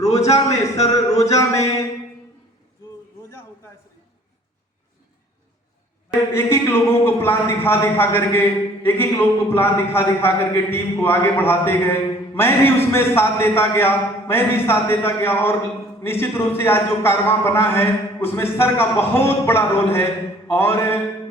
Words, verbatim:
रोजा में सर रोजा में जो रोजा होता है एक एक लोगों को प्लान दिखा दिखा करके एक एक लोगों को प्लान दिखा दिखा करके टीम को आगे बढ़ाते गए। मैं भी उसमें साथ देता गया मैं भी साथ देता गया और निश्चित रूप से आज जो कारवां बना है उसमें सर का बहुत बड़ा रोल है। और